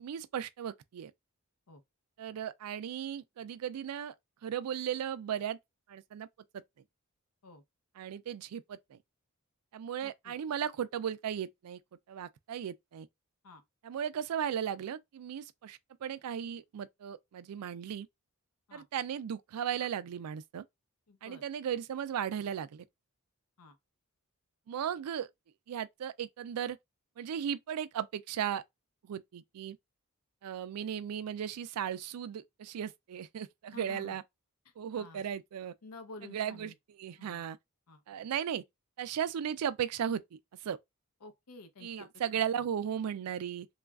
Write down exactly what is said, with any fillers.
मी स्पष्ट वक्ती आहे. हो. तर अ, आणि कधी-कधी ना खरं बोललेलं बऱ्याच माणसांना पचत नाही. हो. आणि ते झेपत नाही. त्यामुळे नक्कीच. आणि मला खोटं बोलता येत नाही, खोटं वागता येत नाही. हां. त्यामुळे कसं व्हायला लागलं, की मी स्पष्टपणे काही मतं माझी मांडली, तर हां. त्याने दुखावायला लागली माणसं आणि बरं. त्याने गैरसमज वाढायला लागले. हां. मग अ, ह्याचं एकंदर म्हणजे ही पण एक अपेक्षा होती, की अ, मी नेहमी म्हणजे अशी साळसूद कशी असते हां, हां, हां. सगळ्याला हो, हो हां. करायचं, न बोलून सगळ्या चालेल. गोष्टी हां, हां. हां. अ, नाही, नाही तशा सुनेची अपेक्षा होती असं. ओके. त्यांच्या की अपेक्षा सगळ्याला होत्या. हो, हो म्हणणारी